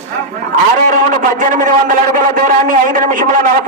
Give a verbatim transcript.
ఆరో రౌండ్ పద్దెనిమిది వందల అడుగుల దూరాన్ని ఐదు నిమిషముల నలభై